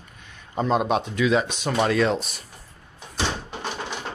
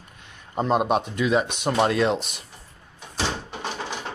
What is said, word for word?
I'm not about to do that to somebody else.